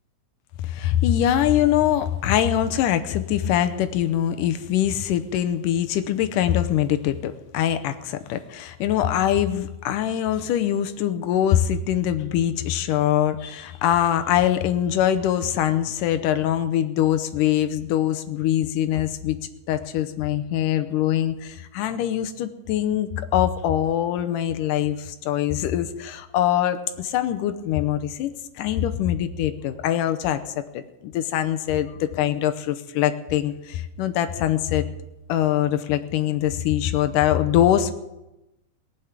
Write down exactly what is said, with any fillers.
Yeah, you know, I also accept the fact that, you know, if we sit in beach, it will be kind of meditative. I accept it. You know, I've I also used to go sit in the beach shore. Uh, I'll enjoy those sunset along with those waves, those breeziness which touches my hair blowing. And I used to think of all my life's choices or some good memories. It's kind of meditative. I also accept it. The sunset, the kind of reflecting, you know, that sunset uh, reflecting in the seashore, that those